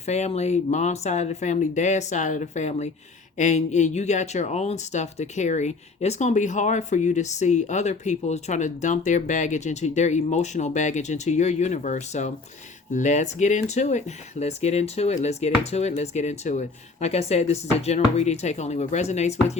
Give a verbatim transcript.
family, mom's side of the family, dad's side of the family, and, and you got your own stuff to carry, it's going to be hard for you to see other people trying to dump their baggage into their emotional baggage into your universe. So let's get into it. Let's get into it. Let's get into it. Let's get into it. Like I said, this is a general reading. Take only what resonates with you.